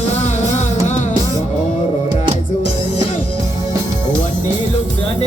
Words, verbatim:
วันนี้ลูกเสือ